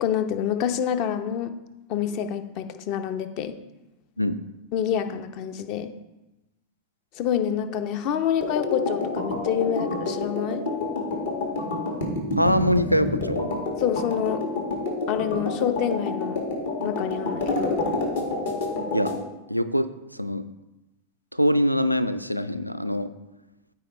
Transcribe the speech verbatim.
こうなんていうの、昔ながらのお店がいっぱい立ち並んでて、うん。賑やかな感じで、すごいね、なんかね、ハーモニカ横丁とかめっちゃ有名だけど知らない？ハーモニカ横丁。そう、その、あれの商店街の中にあるんだけど、いや、横、その、通りの名前まで知らへんな。あの、